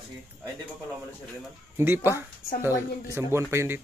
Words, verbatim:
Ay, hindi pa pala umalis si Raymond? Hindi pa. Oh, isang buwan yun dito. Isang buwan pa yun dito.